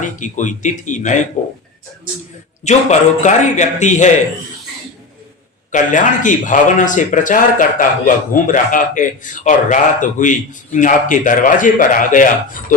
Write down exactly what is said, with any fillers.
की कोई तिथि न हो। जो परोपकारी व्यक्ति है, कल्याण की भावना से प्रचार करता हुआ घूम रहा है और रात हुई आपके दरवाजे पर आ गया तो